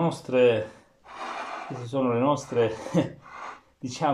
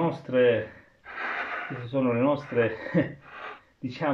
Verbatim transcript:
nostre, queste sono le nostre diciamo